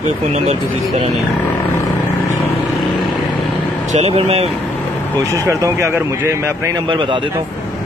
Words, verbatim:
कोई phone number किसी इस तरह नहीं। चलो फिर मैं कोशिश करता हूँ कि अगर मुझे मैं अपना ही नंबर बता देता हूँ।